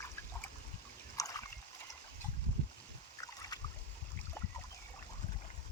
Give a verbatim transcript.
(no speech)